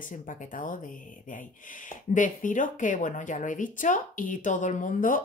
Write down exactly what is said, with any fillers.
desempaquetado de, de ahí. Deciros que, bueno, ya lo he dicho y todo el mundo